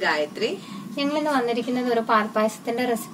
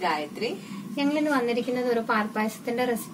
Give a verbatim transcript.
ഗായത്രി. ഞങ്ങൾ ഇന്ന് വന്നിരിക്കുന്നത് ഒരു പാൽപ്പായസത്തിന്റെ റെസിപ്പി